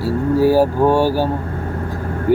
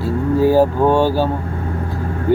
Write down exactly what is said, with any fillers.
ఇంద్రియ భోగము